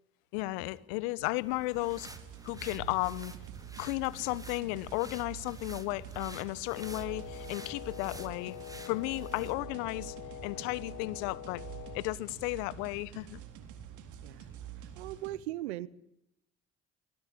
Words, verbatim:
Yeah, it, it is. I admire those who can um, clean up something and organize something away um, in a certain way and keep it that way. For me, I organize and tidy things up, but it doesn't stay that way. Yeah. Oh, we're human.